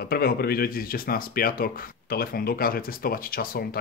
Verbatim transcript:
prvého prvého dvetisícšestnásť piatok telefón dokáže cestovať časom,